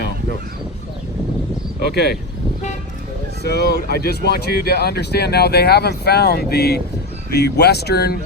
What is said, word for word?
No. Okay. So I just want you to understand now they haven't found the the western